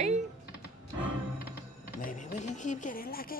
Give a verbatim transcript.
Maybe we can keep getting lucky.